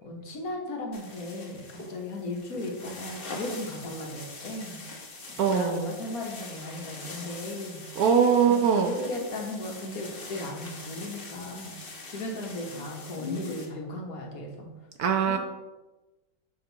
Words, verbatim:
어, 친한 사람한테 갑자기 한 일주일 있다가 외국 가달라 그랬대. 어. 나가 세 마리 정도 많이 가는데 어. 모르겠다는 거야. 근데 그때 안 모르니까 주변 사람들이 다 그 언니들을 욕한 거야 뒤에서. 아.